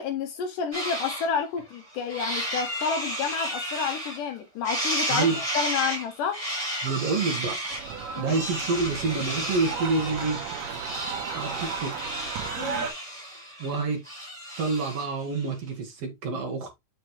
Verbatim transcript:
ان السوشيال ميديا مأثرة عليكم ك يعني كطلبة جامعة مأثرة عليكم جامد، ما عدتوش بتعرفوا أيوه. تستغنوا عنها صح؟ أنا باقول لِك بقى، ده هيسيب شغله يسيب جامعته ويبتدي يعمل إيه؟ على التيك توك. إمم. وهيطلّع بقى أمه هتيجي في السكة بقى أخت